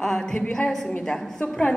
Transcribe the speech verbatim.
아, 데뷔하였습니다. 소프라노